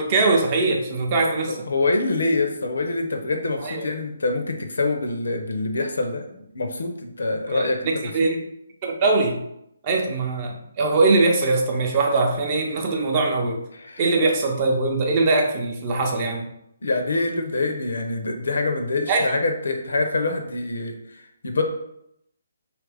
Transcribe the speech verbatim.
زملكاوي صحيح، زملكاوي عايز لسه. هو ايه اللي ليه يا اسطى؟ هو ايه اللي انت بجد مبسوط؟ يعني انت ممكن تكسبه بال... باللي بيحصل ده؟ مبسوط انت؟ رايك انت نكسب مبسوط؟ ايه؟ نكسب الدوري. ايوه طب ما هو ايه اللي بيحصل يا اسطى؟ ماشي واحده واحده، خلينا ايه ناخد الموضوع من الاول. ايه اللي بيحصل طيب؟ وامتى؟ ايه اللي مضايقك في في اللي حصل يعني؟ يعني ايه اللي مضايقني؟ يعني ده- دي حاجه ما تضايقش، ماشي. حاجه ت- حاجه تخلي الواحد ي- يبطل.